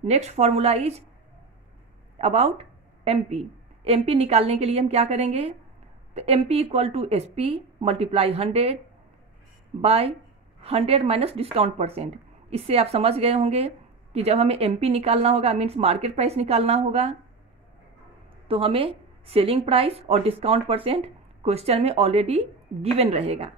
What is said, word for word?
Next formula is about M P. M P निकालने के लिए हम क्या करेंगे, तो M P equal to S P multiply hundred by hundred minus discount percent. इससे आप समझ गए होंगे कि जब हमें एम पी निकालना होगा, मीन्स मार्केट प्राइस निकालना होगा, तो हमें सेलिंग प्राइस और डिस्काउंट परसेंट क्वेश्चन में ऑलरेडी गिवन रहेगा।